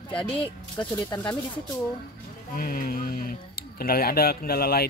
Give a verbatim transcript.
Jadi kesulitan kami di situ. Hmm, kendala ada kendala lain